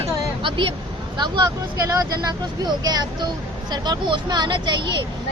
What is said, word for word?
अभी बाबू आक्रोश के अलावा जन आक्रोश भी हो गया। अब तो सरकार को होश में आना चाहिए।